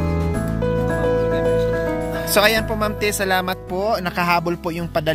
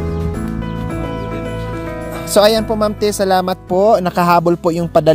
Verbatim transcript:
So ayan po Ma'am Tess, salamat po. Nakahabol po yung padala